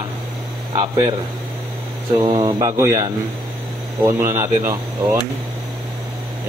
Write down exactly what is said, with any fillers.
upper. So bago yan, on muna natin, no? On.